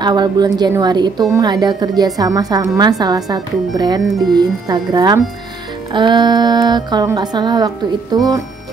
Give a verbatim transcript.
awal bulan Januari itu Uma ada kerja sama sama salah satu brand di Instagram. Uh, kalau nggak salah waktu itu